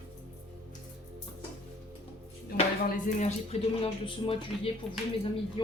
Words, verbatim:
On va aller voir les énergies prédominantes de ce mois de juillet pour vous, mes amis Lion.